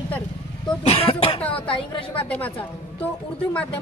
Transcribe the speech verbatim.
तर तो दुसरा जो पट्टा होता इंग्रजी माध्यमाचा तो उर्दू माध्यम